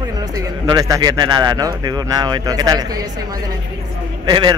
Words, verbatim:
Porque no lo estoy viendo. No lo estás viendo nada, ¿no? No. Ningún nada momento. ¿Qué tal? Que yo soy más de Netflix. Es verdad.